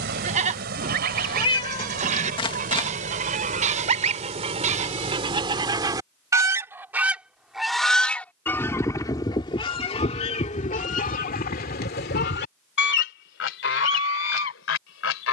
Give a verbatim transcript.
(no speech)